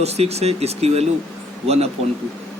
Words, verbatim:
तो सिक्स है, इसकी वैल्यू वन अपॉन टू।